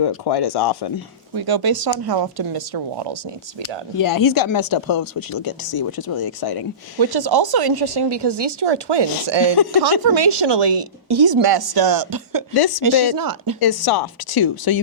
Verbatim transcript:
do it quite as often. We go based on how often Mister Waddles needs to be done. Yeah, he's got messed up hooves, which you'll get to see, which is really exciting. Which is also interesting because these two are twins, and conformationally, he's messed up. This bit is soft, too, so you